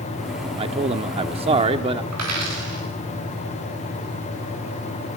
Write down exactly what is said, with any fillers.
I told him I was sorry, but